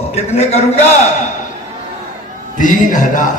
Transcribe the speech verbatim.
कितने करूंगा? तीन हजार।